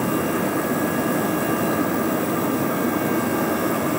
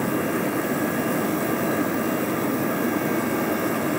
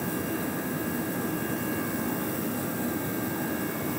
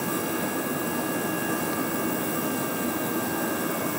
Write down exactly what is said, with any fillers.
(no speech)